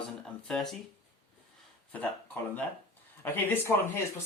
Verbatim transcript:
thirty for that column there. Okay, this column here is